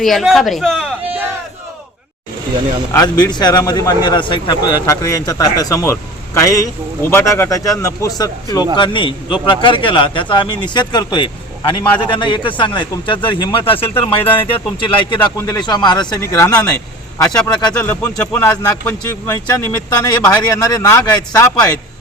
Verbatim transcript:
आज बीड शहरामध्ये माननीय राजसाहेब ठाकरे यांच्या ताफ्यासमोर काही उबाटा गटाच्या नपुसक लोकांनी जो प्रकार केला त्याचा आम्ही निषेध करतोय आणि माझं त्यांना एकच सांगणं आहे, तुमच्यात जर हिंमत असेल तर मैदानात या, तुमची लायकी दाखवून दिल्याशिवाय महाराष्ट्र सैनिक राहणार नाही. अशा प्रकारचं लपून छपून आज नागपंचमीच्या निमित्ताने हे बाहेर येणारे नाग आहेत, साप आहेत,